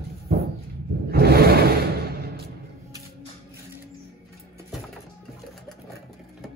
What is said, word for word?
(no speech)